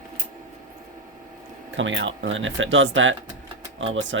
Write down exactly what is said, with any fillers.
coming out. And then if it does that, all of a sudden